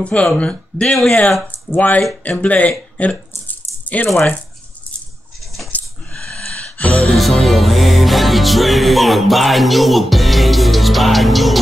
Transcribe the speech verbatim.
Republican. Then we have white and black. And anyway. Blood is on your hand, that be dread. Biden, you a bang, Biden, you